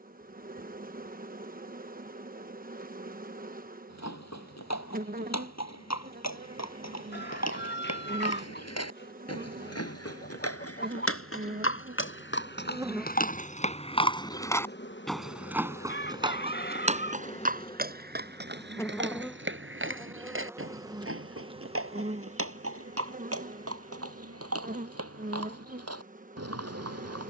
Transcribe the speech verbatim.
(no speech)